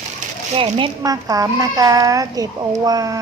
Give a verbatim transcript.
แกะเม็ดมะขามนะคะเก็บเอาไว้